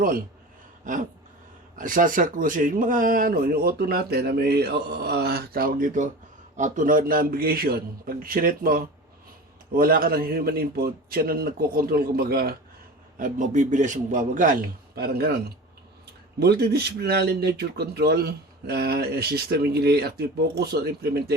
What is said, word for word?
roll. Ah, sa sa cruise, yung mga ano, yung auto natin na may uh, uh, tawag dito auto navigation. Pag sinet mo, wala ka ng human input, siya na nagko-control kumbaga at uh, mabibilis magbabagal. Parang gano'n. Multidisciplinary nature control uh, system engineering active focus on implementation